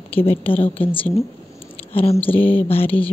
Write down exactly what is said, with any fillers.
के बेटर आउ केनसिनु आराम से बाहरी